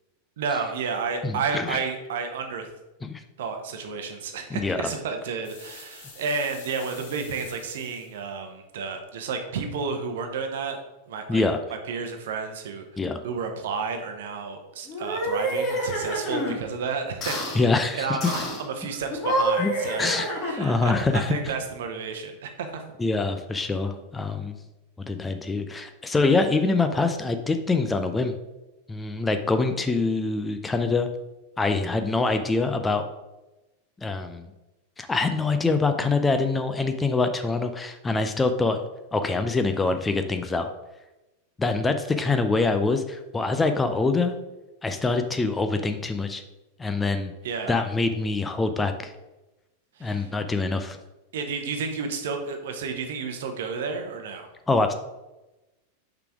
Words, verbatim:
No, yeah, I I I I under th thought situations Yeah. is what I did. And, yeah, one of the big things, like, seeing, um, the just, like, people who weren't doing that, my like, Yeah. my peers and friends who Yeah. who were applied are now s uh, thriving and successful because of that, Yeah. and I'm I'm a few steps behind, so I I Uh-huh. think that's the motivation. Yeah, for sure. Um, what did I do? So, yeah, even in my past, I did things on a whim. Mm, like going to Canada, I had no idea about, um I had no idea about Canada, I didn't know anything about Toronto, and I still thought, "Okay, I'm just gonna go and figure things out." Then that's the kind of way I was, but as I got older, I started to overthink too much, and then Yeah. that made me hold back and not do enough. Yeah, do do you think you would still uh, let's say, do you think you would still go there or no? Oh, abs